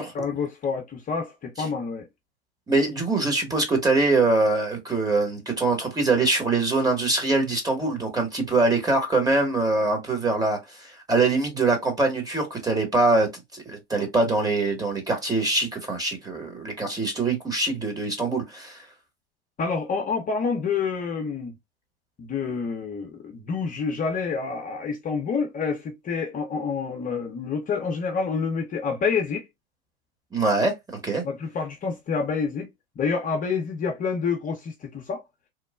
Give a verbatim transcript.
faire le Bosphore et tout ça, c'était pas mal, ouais. Mais du coup, je suppose que tu allais, euh, que, euh, que ton entreprise allait sur les zones industrielles d'Istanbul, donc un petit peu à l'écart quand même, euh, un peu vers la, à la limite de la campagne turque, tu n'allais pas, t- t'allais pas dans les, dans les quartiers chics, enfin chics, euh, les quartiers historiques ou chics de, de Istanbul. Alors, en, en parlant de, de d'où je- j'allais à, à Istanbul, euh, c'était en, en- en- le- l'hôtel en général, on le mettait à Bayezid. Ouais, ok. La plupart du temps, c'était à Bayezid. D'ailleurs, à Bayezid, il y a plein de grossistes et tout ça.